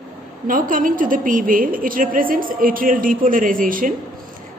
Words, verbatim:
Now coming to the P wave, it represents atrial depolarization.